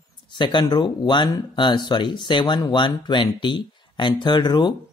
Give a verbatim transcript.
second row one uh, sorry seven one twenty, and third row